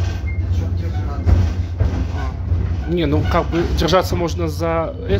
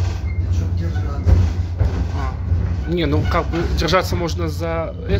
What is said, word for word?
Не, ну как бы держаться можно за это.